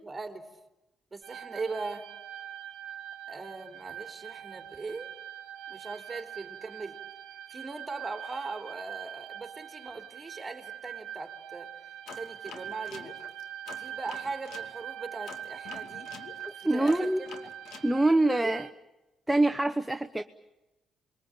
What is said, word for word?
وألف. بس احنا ايه بقى؟ آه معلش احنا بايه؟ مش عارفه الفيلم كملي. في نون طبعا او حاء او آه بس انتي ما قلتليش الف التانية بتاعت تاني كلمه. ما علينا. في بقى حاجه من الحروف بتاعت احنا دي في اخر نون كلمه. نون آه، تاني حرف في آخر كلمة.